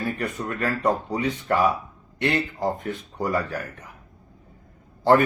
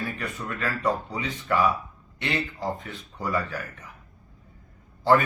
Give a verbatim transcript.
यानी कि superintendent of police का एक ऑफिस खोला जाएगा। और